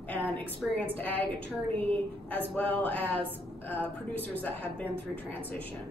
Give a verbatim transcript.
an experienced ag attorney, as well as uh, producers that have been through transition.